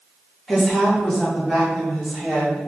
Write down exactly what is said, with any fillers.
His hat was on the back of his head.